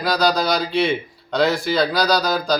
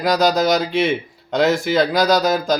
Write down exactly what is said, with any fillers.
అజ్ఞాదాత గారికి అలాగే శ్రీ అజ్ఞాదాత గారి